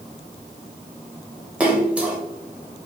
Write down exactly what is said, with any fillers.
(no speech)